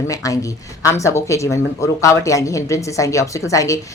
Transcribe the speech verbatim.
में आएंगी, हम सबों के जीवन में रुकावटें आएंगी, हिंड्रेंसेस आएंगे, ऑब्स्टिकल्स आएंगे,